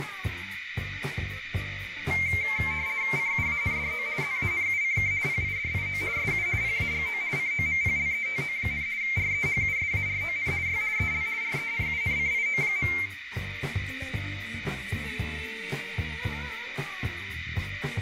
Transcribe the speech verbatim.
(no speech)